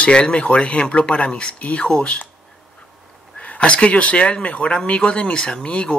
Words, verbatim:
sea el mejor ejemplo para mis hijos. Haz que yo sea el mejor amigo de mis amigos.